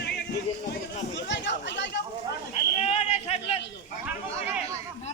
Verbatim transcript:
বিভিন্ন